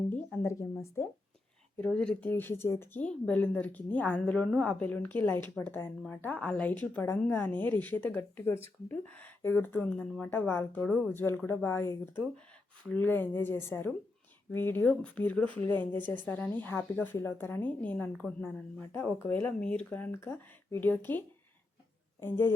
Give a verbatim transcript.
అండి అందరికీ నమస్తే. ఈరోజు రితీష్ చేతికి బెలూన్ దొరికింది. అందులోనూ ఆ బెలూన్కి లైట్లు పడతాయన్నమాట. ఆ లైట్లు పడంగానే రిషి అయితే గట్టిగా గడుచుకుంటూ ఎగురుతూ ఉందన్నమాట. వాళ్ళతోడు ఉజ్వల్ కూడా బాగా ఎగురుతూ ఫుల్గా ఎంజాయ్ చేశారు. వీడియో మీరు కూడా ఫుల్గా ఎంజాయ్ చేస్తారని, హ్యాపీగా ఫీల్ అవుతారని నేను అనుకుంటున్నాను అనమాట. ఒకవేళ మీరు కనుక వీడియోకి ఎంజాయ్